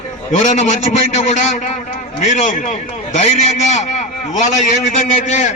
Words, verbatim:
ఎవరైనా మర్చిపోయింటే కూడా మీరు ధైర్యంగా ఇవాళ ఏ విధంగా అయితే